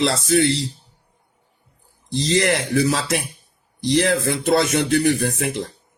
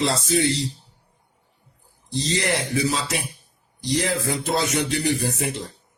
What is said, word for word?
la C E I, hier le matin, hier vingt-trois juin deux mille vingt-cinq là,